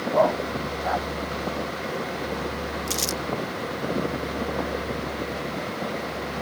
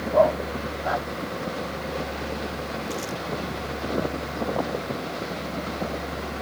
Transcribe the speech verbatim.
(no speech)